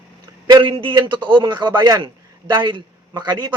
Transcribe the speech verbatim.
Pero hindi yan totoo mga kababayan. Dahil makalipas